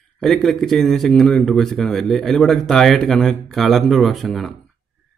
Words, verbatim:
അതിൽ ക്ലിക്ക് ചെയ്യുന്നതിന് ശേഷം ഇങ്ങനെ ഒരു ഇൻ്റർഫേസ് കാണാൻ വരില്ലേ. അതിൽ ഇവിടെ താഴെയായിട്ട് കാണാൻ കളറിൻ്റെ ഒരു ഓപ്ഷൻ കാണാം.